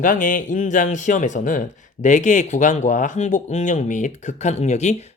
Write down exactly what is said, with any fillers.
강의 인장 시험에서는 네 개의 구간과 항복 응력 및 극한 응력이